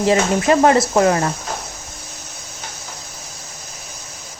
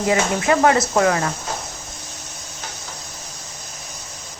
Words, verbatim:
ಒಂದೆರಡು ನಿಮಿಷ ಬಾಡಿಸ್ಕೊಳ್ಳೋಣ.